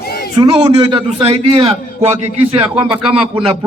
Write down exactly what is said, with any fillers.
Suluhu ndio itatusaidia kuhakikisha ya kwamba kama kuna